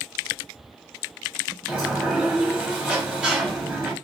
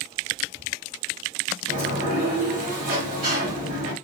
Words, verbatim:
(no speech)